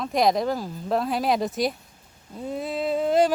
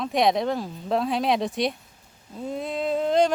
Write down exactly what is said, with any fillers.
ของแท้เลยเบิ่งเบิ่งให้แม่ดูสิ